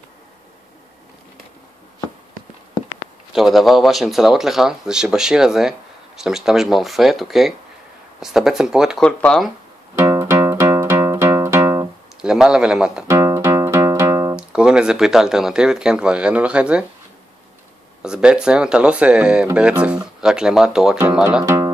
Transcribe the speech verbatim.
טוב, הדבר הבא שאני רוצה להראות לך זה שבשיר הזה שאתה משתמש במפרט, אוקיי? אז אתה בעצם פורט כל פעם למעלה ולמטה. קוראים לזה פריטה אלטרנטיבית, כן? כבר הראינו לך את זה. אז בעצם אתה לא עושה ברצף רק למטה או רק למעלה,